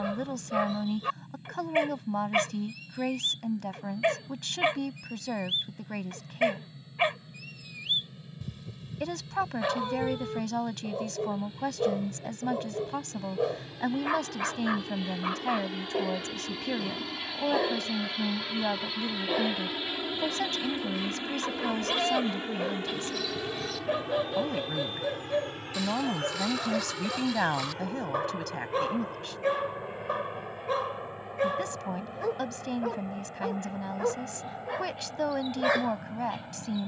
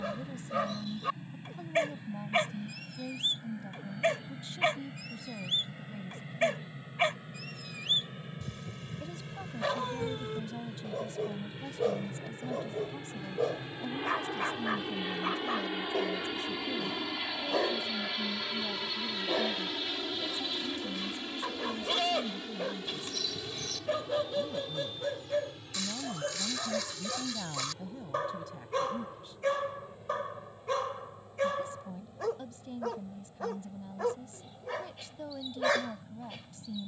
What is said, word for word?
a little ceremony, a coloring of modesty, grace, and deference, which should be preserved with the greatest care. It is proper to vary the phraseology of these formal questions as much as possible, and we must abstain from them entirely towards a superior, or a person with whom we are but little acquainted, for such inquiries presuppose some degree of intimacy. I agreed. The Normans then came sweeping down the hill to attack the English. At this point, abstain from these kinds of analysis, which, though indeed more correct, seem